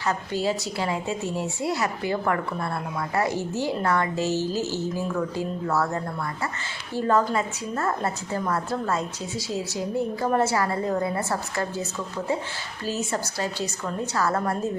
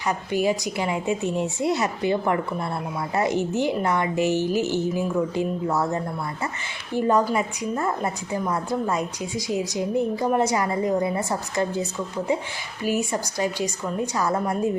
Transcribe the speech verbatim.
హ్యాపీగా చికెన్ అయితే తినేసి హ్యాపీగా పడుకున్నాను అన్నమాట. ఇది నా డైలీ ఈవినింగ్ రొటీన్ వ్లాగ్ అన్నమాట. ఈ వ్లాగ్ నచ్చిందా? నచ్చితే మాత్రం లైక్ చేసి షేర్ చేయండి. ఇంకా మన ఛానల్ని ఎవరైనా సబ్స్క్రైబ్ చేసుకోకపోతే ప్లీజ్ సబ్స్క్రైబ్ చేసుకోండి. చాలామంది